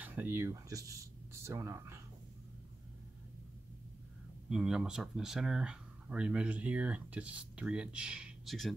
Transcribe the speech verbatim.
that you just sewn on. You can almost start from the center, or you measure it here, just three inch, six inch.